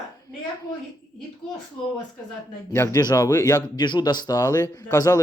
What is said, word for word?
Ніякого гідкого слова сказати на діжу. Як діжу, як діжу достали, да. Казали,